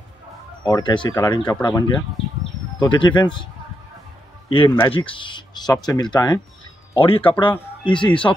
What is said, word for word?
और कैसे कलरिंग कपड़ा बन गया। तो देखिए फ्रेंड्स, ये मैजिक शॉप से मिलता है और ये कपड़ा इसी हिसाब